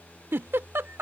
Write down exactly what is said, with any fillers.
(no speech)